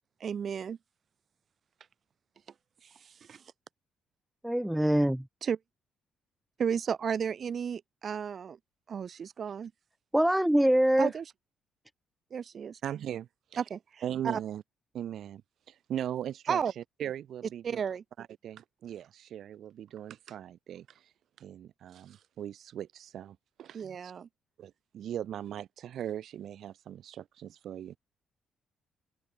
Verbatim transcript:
Amen. Amen. Ter- Teresa, are there any? Um, oh, she's gone. Well, I'm Oh, here. there she, there she is. I'm here. Okay. Uh, Amen. Amen. No oh, instruction. Sherry will it's be doing Sherry. Friday. Yes, Sherry will be doing Friday. And um, we switched. So Yeah. but yield my mic to her. She may have some instructions for you.